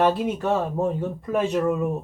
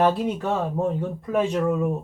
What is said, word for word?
낙이니까 뭐 이건 플레저로